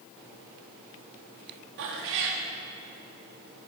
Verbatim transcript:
(no speech)